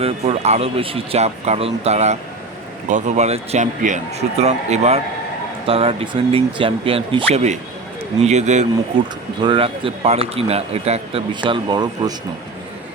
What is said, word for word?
এর উপর আরও বেশি চাপ, কারণ তারা গতবারের চ্যাম্পিয়ন। সুতরাং এবার তারা ডিফেন্ডিং চ্যাম্পিয়ন হিসেবে নিজেদের মুকুট ধরে রাখতে পারে কি না, এটা একটা বিশাল বড় প্রশ্ন।